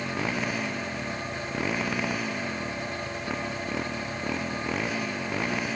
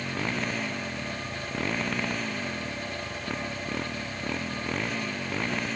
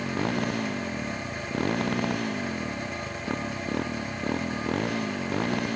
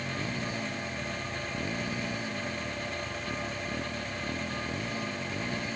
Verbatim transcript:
(no speech)